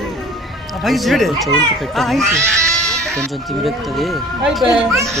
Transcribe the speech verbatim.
కొంచెం తిమిరెక్కుతుంది